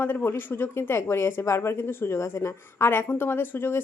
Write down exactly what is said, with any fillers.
তোমাদের বলি সুযোগ কিন্তু একবারই আসে, বারবার কিন্তু সুযোগ আসে না। আর এখন তোমাদের সুযোগ